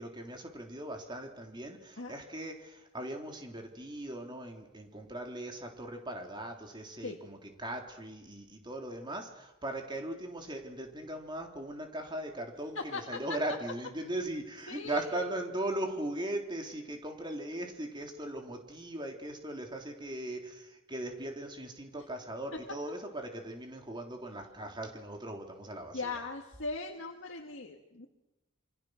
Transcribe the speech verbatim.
lo que me ha sorprendido bastante también Ajá. es que habíamos invertido, ¿no? En, en comprarle esa torre para gatos, ese Sí, como que cat tree y, y todo lo demás, para que al último se entretenga más con una caja de cartón que le salió gratis, ¿me entiendes? Y sí, gastando en todos los juguetes y que cómprale esto y que esto los motiva y que esto les hace que, que despierten su instinto cazador y todo eso para que terminen jugando con las cajas que nosotros botamos a la basura. ya sé, no, hombre, ni.